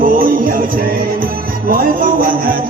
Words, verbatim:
Muốn giàu tiền, mỗi có quan hệ